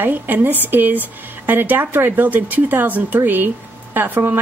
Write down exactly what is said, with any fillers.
And this is an adapter I built in two thousand three uh, from a